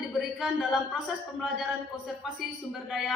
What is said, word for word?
diberikan dalam proses pembelajaran konservasi sumber daya